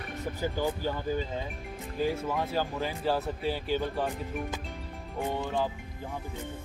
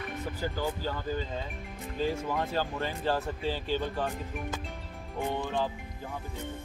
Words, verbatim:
सबसे टॉप यहाँ पे है प्लेस, वहाँ से आप मुरैन जा सकते हैं केबल कार के थ्रू, और आप यहाँ पे देख सकते हैं